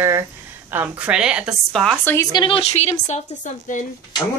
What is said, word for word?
um, credit at the spa, so he's gonna go treat himself to something. I'm